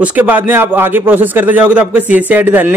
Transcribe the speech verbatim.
उसके बाद में आप आगे प्रोसेस करते जाओगे तो आपको C S C I D डालने